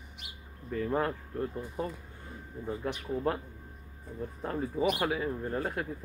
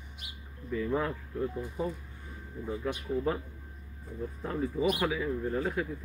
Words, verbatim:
בהמה שטוענת רחוב בדרגת קורבן, אבל סתם לדרוך עליהם וללכת איתם